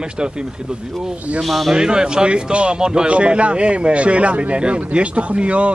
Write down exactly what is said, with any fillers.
חמשת אלפים יחידות דיור, אפשר לפתור המון בעיות. שאלה, שאלה, יש תוכניות